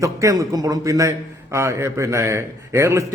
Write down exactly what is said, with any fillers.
ഇതൊക്കെ നിൽക്കുമ്പോഴും പിന്നെ പിന്നെ എയർലിഫ്റ്റ്